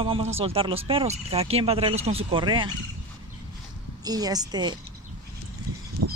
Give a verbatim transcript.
Vamos a soltar los perros, cada quien va a traerlos con su correa. Y este